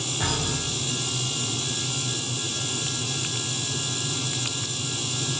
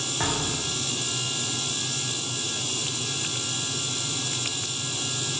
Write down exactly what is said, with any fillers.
(no speech)